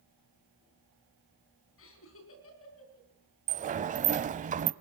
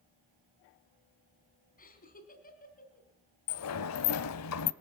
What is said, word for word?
(no speech)